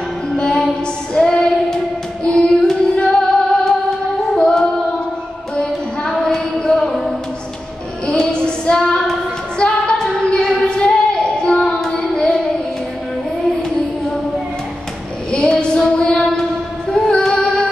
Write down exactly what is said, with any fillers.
They say you know with how it goes. It's a sound, sound of the music on the radio. It's a wind.